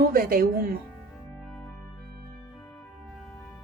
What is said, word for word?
nube de humo.